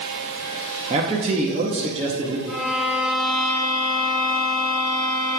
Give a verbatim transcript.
After tea, Oates suggested that